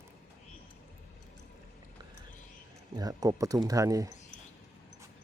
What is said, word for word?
นี่ฮะกบปทุมธานี